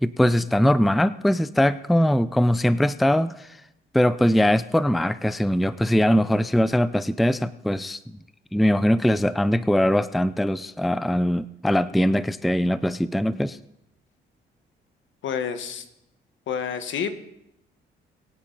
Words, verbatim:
Y pues está normal, pues está como, como siempre ha estado, pero pues ya es por marca, según yo. Pues sí, a lo mejor si vas a la placita esa, pues me imagino que les han de cobrar bastante a los, a, al- a la tienda que esté ahí en la placita, ¿no crees? Pues, pues sí,